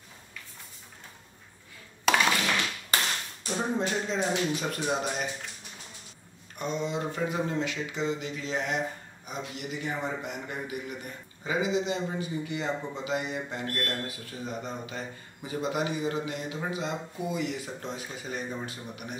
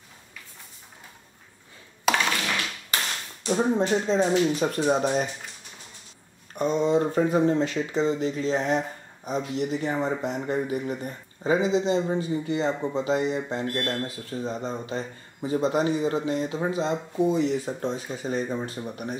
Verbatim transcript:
तो फ्रेंड मैशेट का damage in सबसे ज़्यादा है। और फ्रेंड्स हमने मैशेट का तो देख लिया है, अब ये देखिए हमारे पैन का भी देख लेते हैं। रहने देते हैं फ्रेंड्स, क्योंकि आपको पता ही है पैन के डैमेज सबसे ज़्यादा होता है। मुझे बताने की ज़रूरत नहीं है। तो फ्रेंड्स आपको ये सब टॉयज़ कैसे लगे कमेंट से बताना।